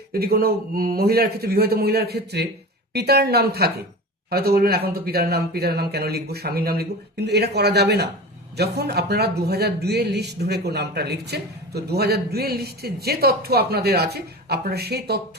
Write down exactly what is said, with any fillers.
যদি কোনো মহিলার ক্ষেত্রে, বিবাহিত মহিলার ক্ষেত্রে পিতার নাম থাকে, হয়তো বলবেন এখন তো পিতার নাম পিতার নাম কেন লিখবো, স্বামীর নাম লিখবো, কিন্তু এটা করা যাবে না। যখন আপনারা দু হাজার দুইয়ের লিস্ট ধরে নামটা লিখছেন, তো দু হাজার দুইয়ের লিস্টে যে তথ্য আপনাদের আছে আপনারা সেই তথ্য